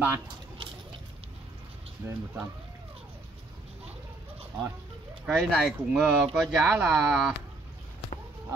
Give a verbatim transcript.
Bàn lên một trăm. Rồi cây này cũng uh, có giá là